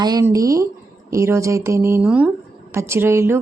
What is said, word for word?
hi అండి, ఈరోజైతే నేను పచ్చి రొయ్యలు